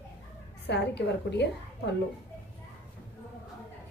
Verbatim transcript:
சாரிக்கு வரக்கூடிய பல்லு.